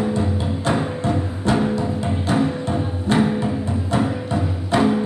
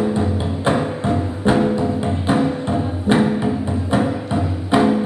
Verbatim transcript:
(no speech)